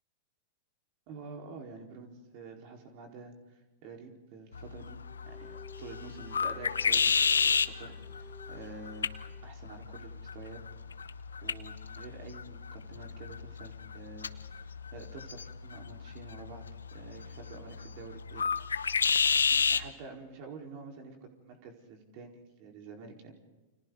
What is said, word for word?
هو اه يعني بيراميدز اللي حصل معاه ده غريب الفترة دي، يعني طول الموسم بأداء كويس مستقر، آه، أحسن على كل المستويات، ومن غير أي مقدمات كده تخسر آه، تخسر م- ماتشين ورا بعض آه، يخلوا أملك في الدوري تقل. حتى مش هقول إن هو مثلا يفقد المركز التاني للزمالك، لأن